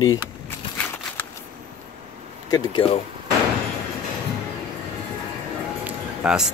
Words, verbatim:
Good to go. Ask